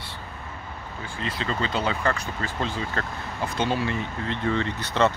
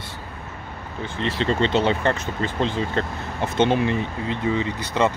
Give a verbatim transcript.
То есть, есть ли какой-то лайфхак, чтобы использовать как автономный видеорегистратор?